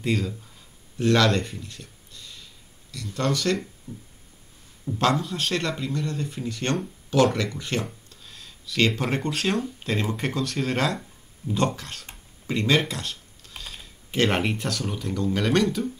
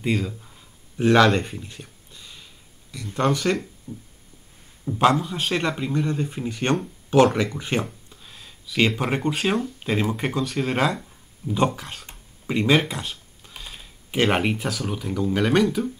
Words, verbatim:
la definición. Entonces, vamos a hacer la primera definición por recursión. Si es por recursión, tenemos que considerar dos casos. Primer caso, que la lista solo tenga un elemento,